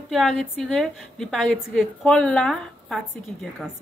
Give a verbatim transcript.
Docteur a retiré, il pas retiré col là, partie qui gen cancer.